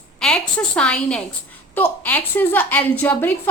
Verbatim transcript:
x sin x. तो x is a algebraic